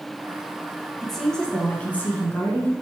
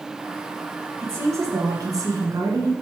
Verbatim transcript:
It seems as though I can see him guarding